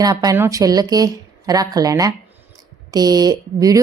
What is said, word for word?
ਆਪਾਂ ਇਹਨੂੰ ਛਿੱਲ ਕੇ ਰੱਖ ਲੈਣਾ ਤੇ ਵੀਡੀਓ